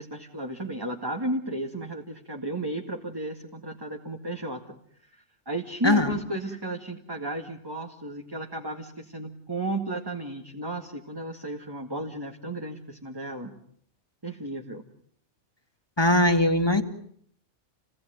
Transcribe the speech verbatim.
particular, veja bem, ela estava em uma empresa, mas ela teve que abrir um M E I para poder ser contratada como P J. Aí tinha Aham. algumas coisas que ela tinha que pagar de impostos e que ela acabava esquecendo completamente. Nossa, e quando ela saiu foi uma bola de neve tão grande pra cima dela. Terrível. Ai, eu imagino.